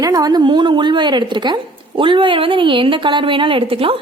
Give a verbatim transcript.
நான் வந்து மூணு உள்வயர் எடுத்திருக்கேன். உள்வயர் வந்து நீங்கள் எந்த கலர் வேணாலும் எடுத்துக்கலாம்.